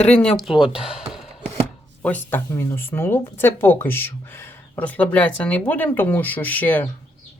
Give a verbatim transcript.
Ринеоплод. Ось так мінуснуло. Це поки що. Розслаблятися не будемо, тому що ще